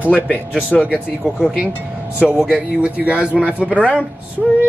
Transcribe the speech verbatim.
flip it just so it gets equal cooking. So we'll get you with you guys when I flip it around. Sweet.